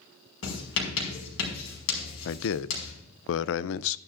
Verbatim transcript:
I did, but I meant